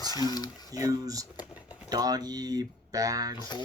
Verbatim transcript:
to use doggy bag hold.